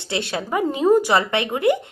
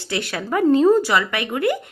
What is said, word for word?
station বা new Jalpaiguri